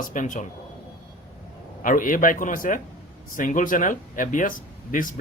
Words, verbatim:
Suspension. আৰু এই বাইকখন হৈছে single channel A B S disk